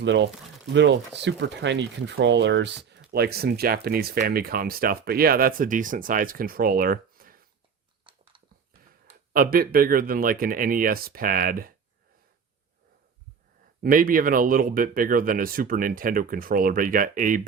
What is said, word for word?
little, little super tiny controllers, like some Japanese Famicom stuff. But yeah, that's a decent sized controller. A bit bigger than like an N E S pad. Maybe even a little bit bigger than a Super Nintendo controller, but you got A